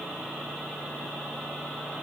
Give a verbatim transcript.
(no speech)